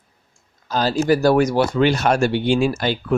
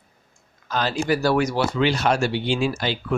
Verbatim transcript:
and even though it was real hard at the beginning, I could